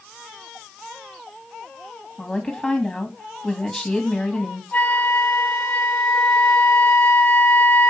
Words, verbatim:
All I could find out was that she had married an ace.